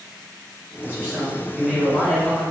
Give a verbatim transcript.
So some, you may rely upon